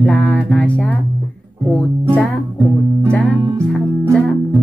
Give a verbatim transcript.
라나샤 오자 오자 사자